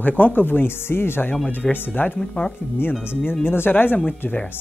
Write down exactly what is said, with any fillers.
O Recôncavo em si já é uma diversidade muito maior que Minas. Minas Gerais é muito diversa.